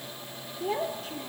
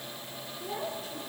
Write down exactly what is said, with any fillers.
Yeah.